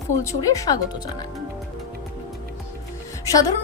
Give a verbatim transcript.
ফুলছড়ি স্বাগত জানান। সাধারণ